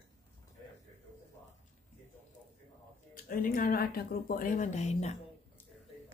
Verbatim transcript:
Ini ngarak ada kerupuk ni pandai nak.